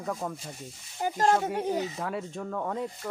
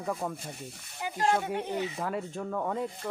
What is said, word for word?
সংখ্যা কম থাকে। কৃষকের এই ধানের জন্য অনেক